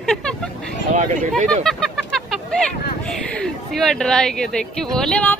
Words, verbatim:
शिवा डराए के देख के बोले वापस